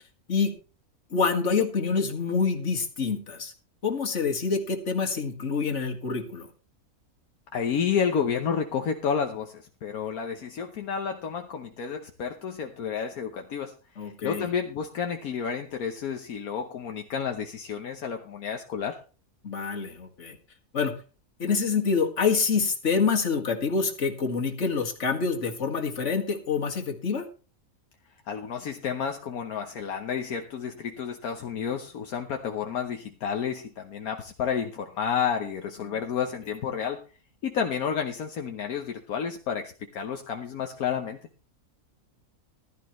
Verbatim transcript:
Y cuando hay opiniones muy distintas, ¿cómo se decide qué temas se incluyen en el currículo? Ahí el gobierno recoge todas las voces, pero la decisión final la toman comités de expertos y autoridades educativas. Ok. Luego también buscan equilibrar intereses y luego comunican las decisiones a la comunidad escolar. Vale, ok. Bueno, en ese sentido, ¿hay sistemas educativos que comuniquen los cambios de forma diferente o más efectiva? Algunos sistemas como Nueva Zelanda y ciertos distritos de Estados Unidos usan plataformas digitales y también apps para informar y resolver dudas en tiempo real y también organizan seminarios virtuales para explicar los cambios más claramente.